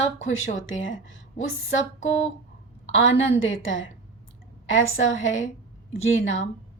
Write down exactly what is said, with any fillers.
सब खुश होते हैं, वो सबको आनंद देता है। ऐसा है ये नाम